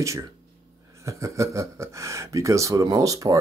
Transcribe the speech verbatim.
future. Because for the most part,